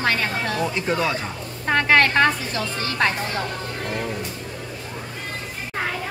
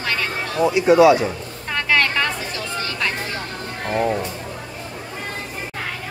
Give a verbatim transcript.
买两颗。哦，一颗多少钱？大概八十、九十、一百都有。哦。